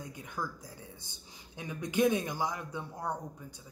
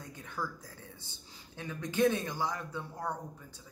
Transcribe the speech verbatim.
they get hurt, that is. In the beginning, a lot of them are open to the